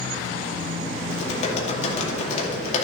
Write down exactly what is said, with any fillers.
(no speech)